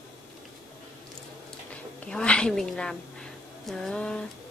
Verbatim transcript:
cái hoa này mình làm nó